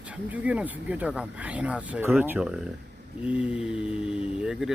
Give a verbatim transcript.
천주교는 순교자가 많이 나왔어요. 그렇죠. 예. 이 에그레